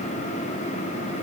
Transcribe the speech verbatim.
(no speech)